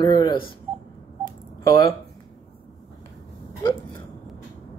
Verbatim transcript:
Who it is? Hello?